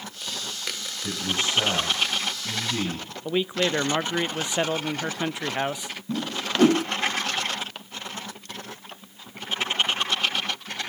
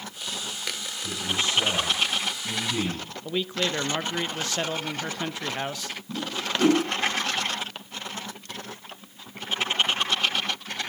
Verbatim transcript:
It was so, indeed. A week later, Marguerite was settled in her country house.